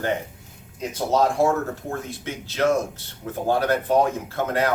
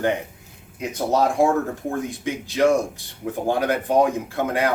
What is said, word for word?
that it's a lot harder to pour these big jugs with a lot of that volume coming out.